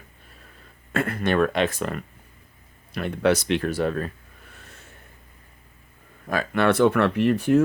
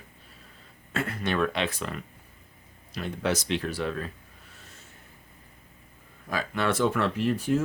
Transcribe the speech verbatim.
They were excellent. Like the best speakers ever. Alright, now let's open up YouTube.